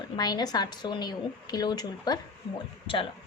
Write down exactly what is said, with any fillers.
Minus आठ सौ नेવું kilo joule પર મોલ. ચાલો